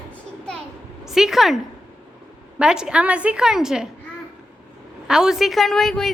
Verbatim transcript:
શ્રીખંડ બાચ આમાં શ્રીખંડ છે. આવું શ્રીખંડ હોય કોઈ